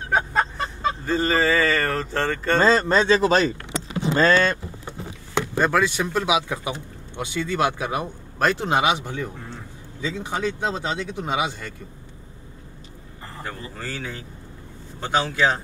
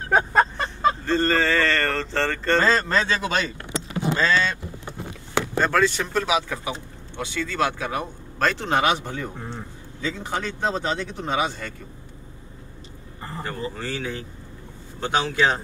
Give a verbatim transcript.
दिल में उतर कर। मैं मैं देखो भाई, मैं मैं बड़ी सिंपल बात करता हूँ और सीधी बात कर रहा हूँ। भाई तू नाराज भले हो, लेकिन खाली इतना बता दे कि तू नाराज है क्यों। जब हुई नहीं बताऊं क्या?